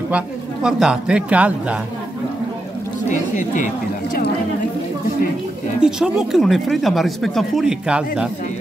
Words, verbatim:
Qua, guardate, è calda. Sì, sì, è tiepida. Diciamo che non è fredda, ma rispetto a fuori è calda.